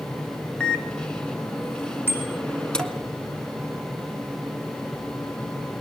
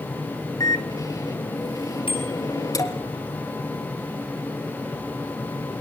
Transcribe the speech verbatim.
(no speech)